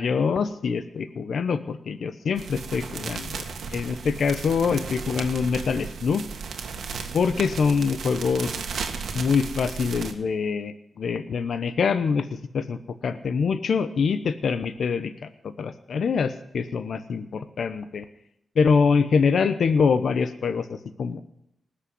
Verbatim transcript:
Yo sí estoy jugando porque yo siempre estoy jugando. En este caso estoy jugando un Metal Slug porque son juegos muy fáciles de, de- de manejar, no necesitas enfocarte mucho y te permite dedicar a otras tareas, que es lo más importante. Pero en general tengo varios juegos así como